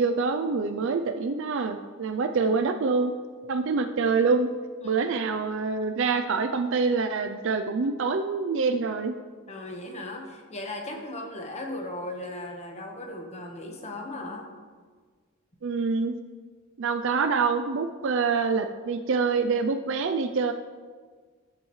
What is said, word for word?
chưa có người mới tuyển đó, làm quá trời quá đất luôn, không thấy mặt trời luôn. Bữa nào ra khỏi công ty là trời cũng tối đen rồi. Rồi vậy hả? Vậy là chắc hôm lễ vừa rồi là là đâu có được uh, nghỉ sớm hả? Ừ, đâu có đâu, book uh, lịch đi chơi, để book vé đi chơi